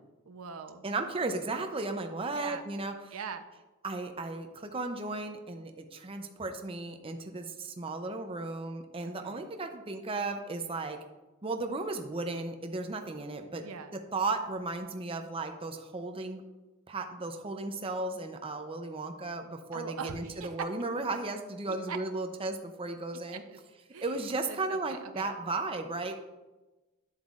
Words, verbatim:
Whoa. And I'm curious exactly. I'm like, Yeah. "What?" You know? Yeah. I I click on join and it transports me into this small little room, and the only thing I can think of is like well, the room is wooden, eh, there's nothing in it, but Yeah. the thought reminds me of, like, those holding pat those holding cells in, uh, Willy Wonka before Oh, they get oh, into the yeah. world. You remember how he has to do all these Yes. weird little tests before he goes in? It was just kinda Okay, like okay. that vibe, right?